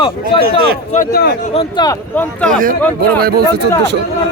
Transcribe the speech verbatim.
বড় ভাই বলছে চোদ্দশো।